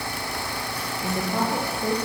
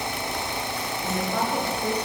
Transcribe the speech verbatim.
In the pocket